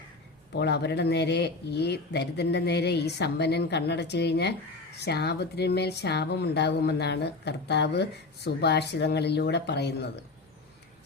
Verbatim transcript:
അപ്പോൾ അവരുടെ നേരെ, ഈ ദരിദ്രന്റെ നേരെ ഈ സമ്പന്നൻ കണ്ണടച്ചു കഴിഞ്ഞാൽ ശാപത്തിന്മേൽ ശാപം ഉണ്ടാകുമെന്നാണ് കർത്താവ് സുഭാഷിതങ്ങളിലൂടെ പറയുന്നത്.